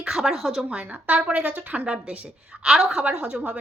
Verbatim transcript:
খাবার হজম হয় না, তারপরে গেছো ঠান্ডার দেশে, আরও খাবার হজম হবে